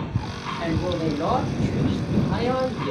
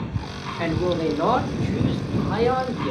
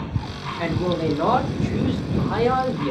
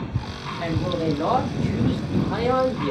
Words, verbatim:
And will they not use ion